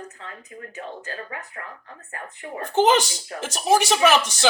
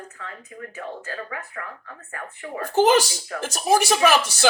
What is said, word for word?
time to indulge at a restaurant on the South Shore. Of course, it's always about the South.